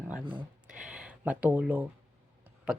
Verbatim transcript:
ano, matulog. Pag